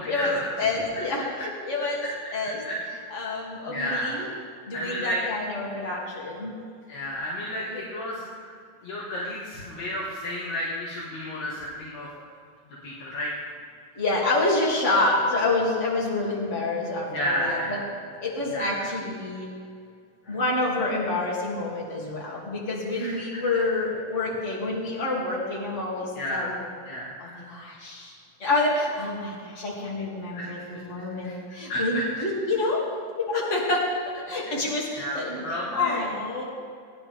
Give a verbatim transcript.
It was as yeah, it was as um Yeah. opening I doing mean, that like, kind of reaction. yeah, I mean, like, it was your colleague's way of saying, like, we should be more accepting of the people, right? Yeah, I was just shocked. So I was I was really embarrassed after that. Yeah, But it was actually one of our embarrassing moment as well. Because when we were working, when we are working, I'm always telling, yeah, yeah, oh my gosh. Yeah, I was like, oh my gosh, I can't remember anymore when when you, you know, you know. And she was yeah. telling me, Probably, oh.